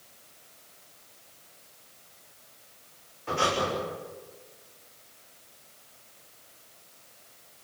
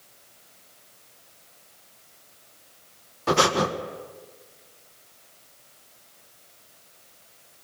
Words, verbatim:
(no speech)